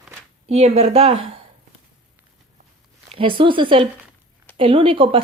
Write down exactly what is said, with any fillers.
Y en verdad, Jesús es el, el único pastor